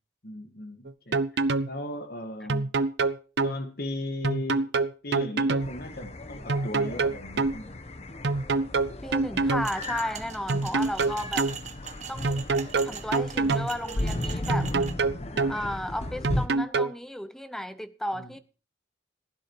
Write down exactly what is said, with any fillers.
อืมอืมโอเคแล้วเอ่อตอนปีปีหนึ่งนี่ก็คงน่าจะต้องปรับตัวเยอะอะไรอย่างนี้ใช่ไหมปีหนึ่งค่ะใช่แน่นอนเพราะว่าเราก็แบบต้องทำตัวให้ชินด้วยว่าโรงเรียนนี้แบบอ่าออฟฟิศตรงนั้นตรงนี้อยู่ที่ไหนติดต่อที่